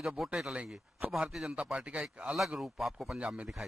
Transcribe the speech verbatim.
जब वोटें टलेंगी तो भारतीय जनता पार्टी का एक अलग रूप आपको पंजाब में दिखाई